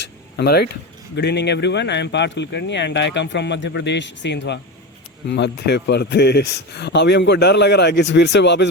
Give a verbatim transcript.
Am I right? Good evening everyone. I am Parth Kulkarni and I come from Madhya Pradesh, Sindhwa. Madhya Pradesh. अभी हमको डर लग रहा है कि फिर से वापस